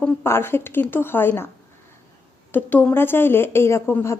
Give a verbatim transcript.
Perfect কিন্তু হয় না। তো তোমরা চাইলে এইরকমভাবে